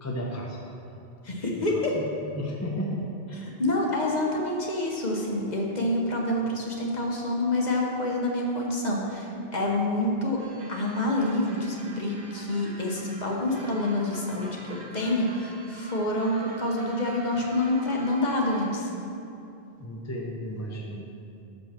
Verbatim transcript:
Cadê a casa? Não, é exatamente isso, assim, eu tenho problema para sustentar o sono, mas é uma coisa da minha condição. É muito ah, um alívio descobrir que esses alguns problemas de saúde que eu tenho foram por causa do diagnóstico não entre não dado antes. Entendo, imagino.